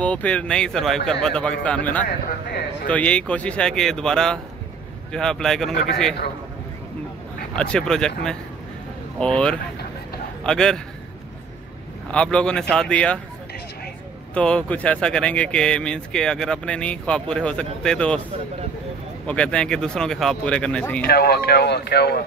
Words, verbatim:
वो फिर नहीं सर्वाइव कर पाता पाकिस्तान में ना। तो यही कोशिश है कि दोबारा जो है अप्लाई करूँगा किसी अच्छे प्रोजेक्ट में। और अगर आप लोगों ने साथ दिया तो कुछ ऐसा करेंगे कि मीन्स के अगर अपने नहीं ख्वाब पूरे हो सकते तो वो कहते हैं कि दूसरों के ख्वाब पूरे करने चाहिए। क्या हुआ क्या हुआ क्या हुआ